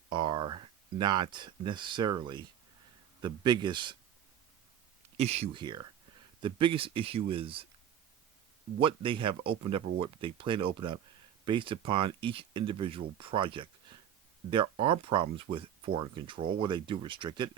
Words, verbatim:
are not necessarily the biggest issue here. The biggest issue is what they have opened up or what they plan to open up based upon each individual project. There are problems with foreign control where they do restrict it,